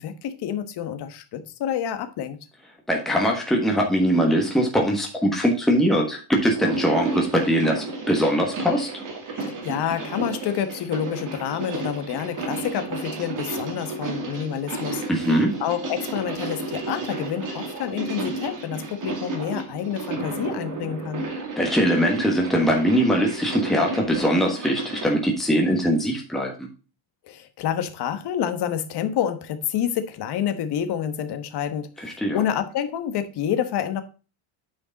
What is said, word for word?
wirklich die Emotionen unterstützt oder eher ablenkt? Bei Kammerstücken hat Minimalismus bei uns gut funktioniert. Gibt es denn Genres, bei denen das besonders passt? Ja, Kammerstücke, psychologische Dramen oder moderne Klassiker profitieren besonders vom Minimalismus. Mhm. Auch experimentelles Theater gewinnt oft an Intensität, wenn das Publikum mehr eigene Fantasie einbringen kann. Welche Elemente sind denn beim minimalistischen Theater besonders wichtig, damit die Szenen intensiv bleiben? Klare Sprache, langsames Tempo und präzise kleine Bewegungen sind entscheidend. Verstehe. Ohne Ablenkung wirkt jede Veränderung